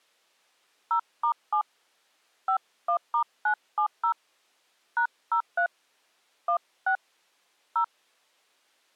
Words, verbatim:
(no speech)